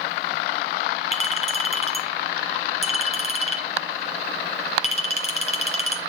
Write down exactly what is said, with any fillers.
(no speech)